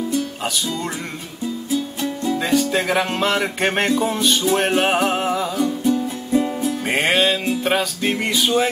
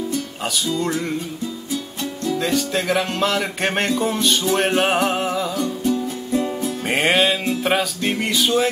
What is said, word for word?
azul de este gran mar que me consuela, mientras diviso